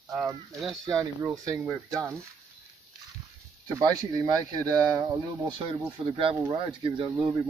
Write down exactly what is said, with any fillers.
Um, and that's the only real thing we've done to basically make it uh, a little more suitable for the gravel road, to give it a little bit more